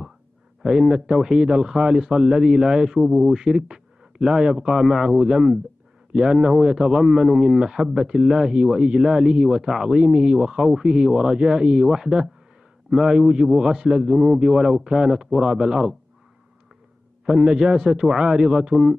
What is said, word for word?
فإن التوحيد الخالص الذي لا يشوبه شرك لا يبقى معه ذنب، لأنه يتضمن من محبة الله وإجلاله وتعظيمه وخوفه ورجائه وحده ما يوجب غسل الذنوب ولو كانت قراب الأرض. فالنجاسة عارضة